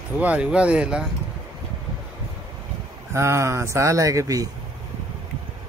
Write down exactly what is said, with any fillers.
हुआ हुआ देला हाँ साल है के भी